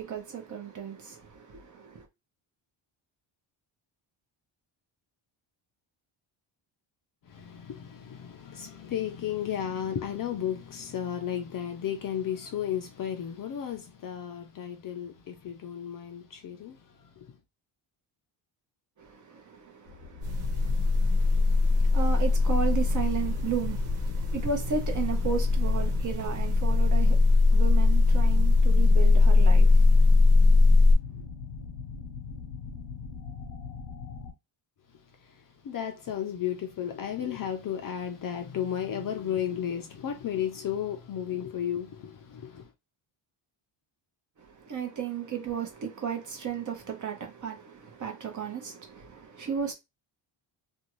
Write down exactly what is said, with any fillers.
Difficult circumstance. Speaking, yeah, I love books uh, like that. They can be so inspiring. What was the title, if you don't mind sharing? Uh, it's called The Silent Bloom. It was set in a post war era and followed a woman trying to rebuild her life. That sounds beautiful. I will have to add that to my ever growing list. What made it so moving for you? I think it was the quiet strength of the prota- pat- protagonist. She was